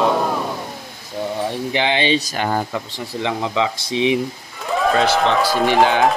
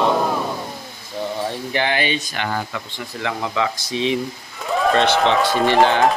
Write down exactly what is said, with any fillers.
So ayun guys, uh, tapos na silang ma-vaccine. First vaccine nila.